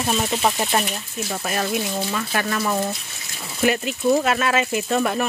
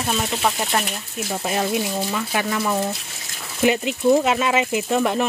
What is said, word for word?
sama itu paketan ya si Bapak Elwin yang rumah karena mau golek terigu karena arek beda Mbak Nung